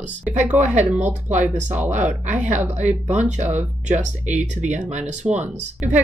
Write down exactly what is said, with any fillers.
If I go ahead and multiply this all out, I have a bunch of just a to the n minus ones. In fact,